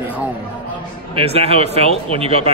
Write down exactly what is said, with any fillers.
home. Is that how it felt when you got back?